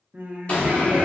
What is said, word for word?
(no speech)